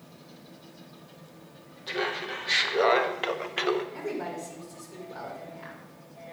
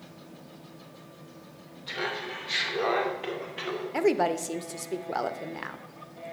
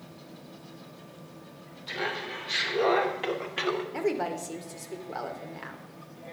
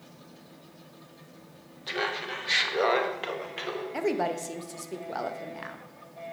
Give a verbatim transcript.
Everybody seems to speak well of him now.